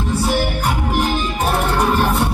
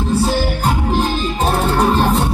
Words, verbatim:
(no speech)